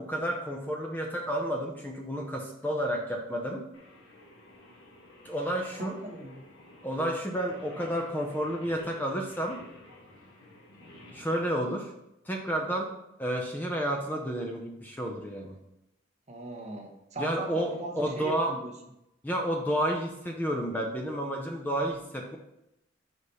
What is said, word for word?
Bu kadar konforlu bir yatak almadım çünkü bunu kasıtlı olarak yapmadım. Olay şu, olay şu ben o kadar konforlu bir yatak alırsam şöyle olur. Tekrardan e, şehir hayatına dönerim gibi bir şey olur yani. Hmm. Yani o o doğa ya o doğayı hissediyorum ben. Benim amacım doğayı hissetmek.